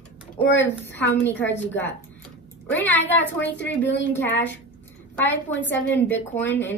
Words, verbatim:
or of how many cards you got. Right now I got twenty-three billion cash, five point seven Bitcoin, and